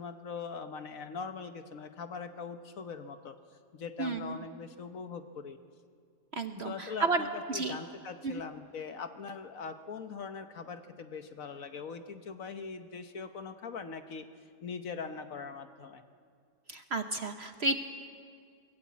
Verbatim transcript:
মাত্র মানে নরমাল কিছু নয়। খাবার একটা উৎসবের মতো। যেটা আমরা হুম। অনেক বেশি উপভোগ করি। তো একদম। আসলে আবার আপনার কাছ থেকে জি। জানতে হু, হু। চাচ্ছিলাম যে আপনার আ কোন ধরনের খাবার খেতে বেশি ভালো লাগে? ঐতিহ্যবাহী দেশীয় কোনো খাবার নাকি নিজে রান্না করার মাধ্যমে? আচ্ছা। তো এই